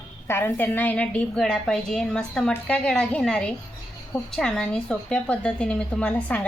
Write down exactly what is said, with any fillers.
कारण त्यांना आहे ना डीप गळा पाहिजे, मस्त मटका गळा घेणार आहे. खूप छान आणि सोप्या पद्धतीने मी तुम्हाला सांगा